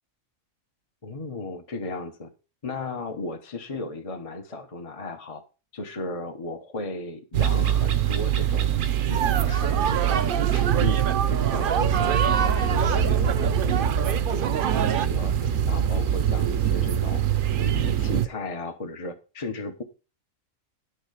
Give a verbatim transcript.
哦，这个样子。那我其实有一个蛮小众的爱好，就是我会养很多这种呃水生的这种水生的这种鱼和然后包括像一些这种就是青菜啊，或者是甚至是不